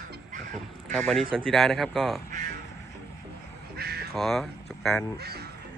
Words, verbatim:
ครับผมครับวันนี้สวนสีดานะครับก็ขอจบการ